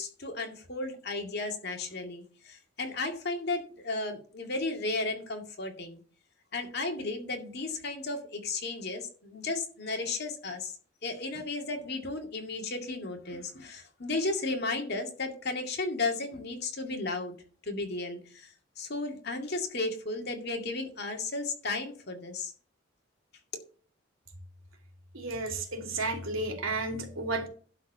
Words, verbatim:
to unfold ideas naturally. And I find that uh, very rare and comforting. And I believe that these kinds of exchanges just nourishes us i- in a ways that we don't immediately notice. They just remind us that connection doesn't needs to be loud to be real. So I'm just grateful that we are giving ourselves time for this. Yes, exactly. And what